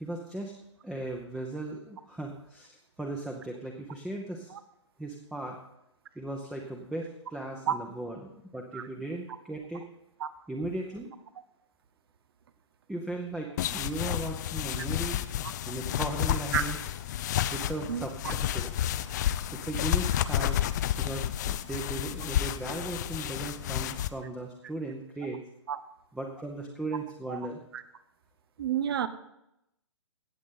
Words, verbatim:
He was just a vessel for the subject. Like if you shared this his part, it was like a best class in the world. But if you didn't get it immediately, you felt like you were watching a movie in a foreign language without subtitles. It's a unique style because the the validation doesn't come from the student grades, but from the student's wonder. Yeah,